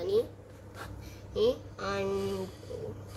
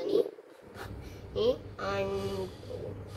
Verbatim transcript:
ini. Ini I'm